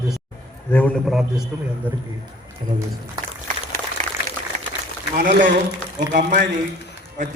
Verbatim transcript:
దేవుణ్ణి ప్రార్థిస్తూ మీ అందరికీ సెలవు చేస్తాను. మనలో ఒక అమ్మాయిని